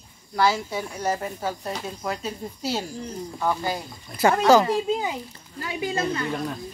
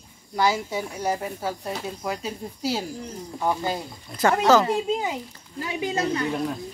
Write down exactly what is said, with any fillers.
nine, ten, eleven, twelve, thirteen, fourteen, fifteen. Okay. Sakto. Naibilang na.